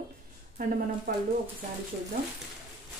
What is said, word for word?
And మనం పళ్ళు ఒకసారి చూద్దాం.